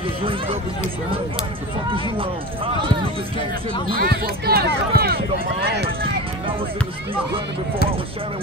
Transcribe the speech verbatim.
Ring double this money. The fuck is you on? And niggas can't tell me who the fuck is. I got shit on my own. And I was in the streets running before I was shining.